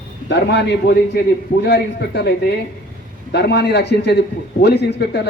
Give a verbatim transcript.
ధర్మాన్ని బోధించేది పూజారి ఇన్స్పెక్టర్లు అయితే ధర్మాన్ని రక్షించేది పోలీస్ ఇన్స్పెక్టర్లు